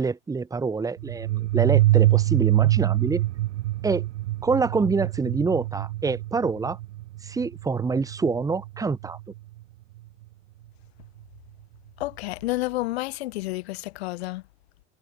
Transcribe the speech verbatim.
le, le parole, le, le lettere possibili e immaginabili, e con la combinazione di nota e parola si forma il suono cantato. Ok, non avevo mai sentito di questa cosa.